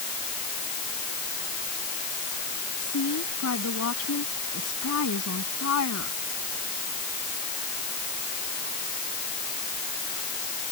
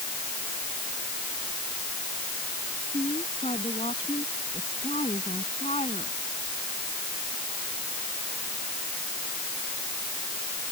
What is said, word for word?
See, cried the watchman, the sky is on fire.